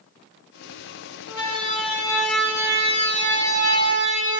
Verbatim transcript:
(no speech)